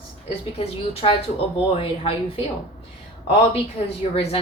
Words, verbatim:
is because you try to avoid how you feel. All because you're resentful.